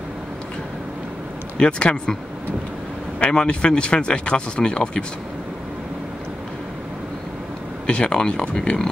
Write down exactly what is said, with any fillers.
Jetzt kämpfen. Ey Mann, ich finde ich finde es echt krass, dass du nicht aufgibst. Ich hätte auch nicht aufgegeben.